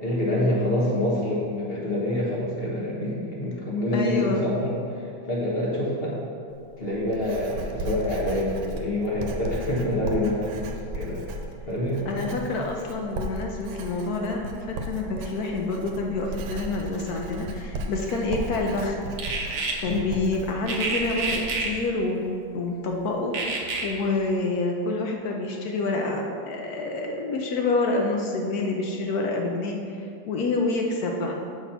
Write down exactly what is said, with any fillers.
ايه يا جدعان، هي خلاص مصر بقت غنية خلاص كده يعني كنا لسه نازل ايوه. سفر، فجأة بقى تشوفها تلاقيه بقى سواق إعلان، تلاقيه واحد غني مخلص كده، فاهمني؟ انا فاكره اصلا بمناسبه الموضوع ده، فاكره انا كان في واحد برضه كان بيقف قدام المدرسه عندنا، بس كان ايه بتاع البخت. كان بيبقى عنده كده ورق كتير و- ومطبقه، وكل واحد بقى بيشتري ورقه، آه، بيشتري بقى ورقه بنص جنيه، اللي بيشتري ورقه بجنيه، وايه ويكسب بقى.